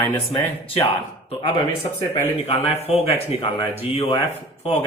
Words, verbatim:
Minus में चार। तो अब हमें सबसे पहले निकालना है फोग एक्स निकालना है, जी ओ एफ फोग